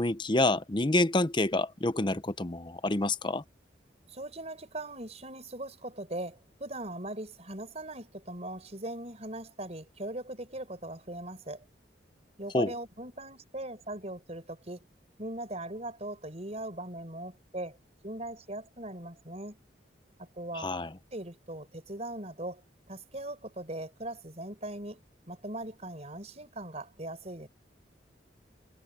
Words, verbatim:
雰囲気や人間関係が良くなることもありますか？掃除の時間を一緒に過ごすことで、普段あまり話さない人とも自然に話したり協力できることが増えます。汚れほう。を分担して作業するとき、みんなでありがとうと言い合う場面も多くて、信頼しやすくなりますね。あとは、はい。困っている人を手伝うなど、助け合うことでクラス全体にまとまり感や安心感が出やすいです。